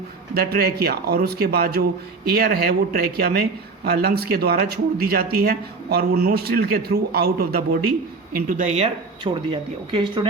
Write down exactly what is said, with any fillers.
The trachea, और उसके बाद जो एयर है वो ट्रैकिया में लंग्स के द्वारा छोड़ दी जाती है और वो नोस्ट्रिल के through out of the body into the air छोड़ दी जाती है। Okay student.